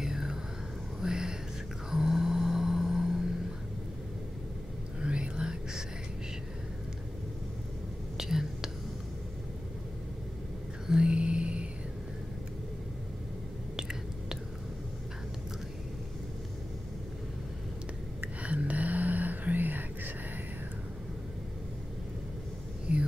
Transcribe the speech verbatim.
with calm relaxation, gentle, clean, gentle and clean, and every exhale you